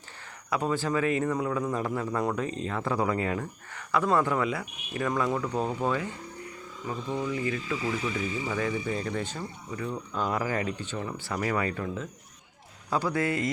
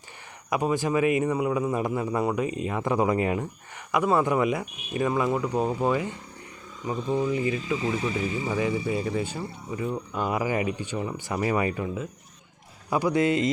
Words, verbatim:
അപ്പോൾ മച്ചാന്മാരെ ഇനി നമ്മളിവിടെ നിന്ന് നടന്ന് നടന്ന് അങ്ങോട്ട് യാത്ര തുടങ്ങിയാണ്. അതുമാത്രമല്ല ഇനി നമ്മൾ അങ്ങോട്ട് പോകെ പോകെ നമുക്കിപ്പോൾ ഇരുട്ട് കൂടിക്കൊണ്ടിരിക്കും. അതായത് ഇപ്പോൾ ഏകദേശം ഒരു ആറര അടുപ്പിച്ചോളം സമയമായിട്ടുണ്ട്. അപ്പോൾ ദേ ഈ